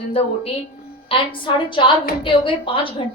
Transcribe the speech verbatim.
in the OT and साढ़े चार घंटे हो गए, पाँच घंटे